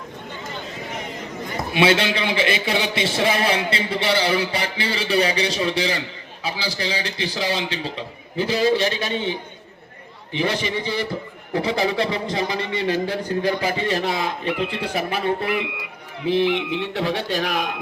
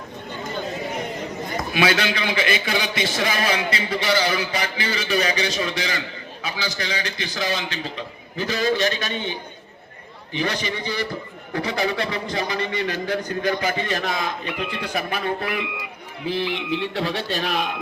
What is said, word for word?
मैदान क्रमांक एक करता तिसरा व अंतिम पुकार अरुण पाटणे विरुद्ध वागरेश्वर देरण आपणास खेळण्यासाठी तिसरा व अंतिम पुकार। मित्र या ठिकाणी युवा सेनेचे उप तालुका प्रमुख सन्माननीय नंदन श्रीधर पाटील यांना यथोचित सन्मान होतोय। मी मिलिंद भगत यांना